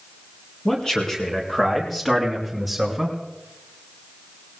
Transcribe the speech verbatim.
“What church rate?” I cried, starting up from the sofa.